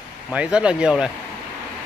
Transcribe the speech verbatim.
Máy rất là nhiều này.